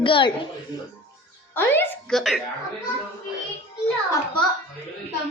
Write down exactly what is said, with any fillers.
Girl. Always girl.